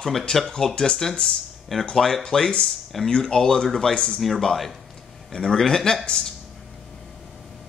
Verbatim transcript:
from a typical distance in a quiet place and mute all other devices nearby. And then we're going to hit next.